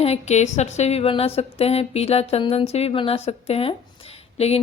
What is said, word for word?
हैं, केसर से भी बना सकते हैं, पीला चंदन से भी बना सकते हैं, लेकिन